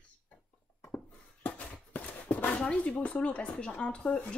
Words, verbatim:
Bah, j'enlise du bruit solo parce que entre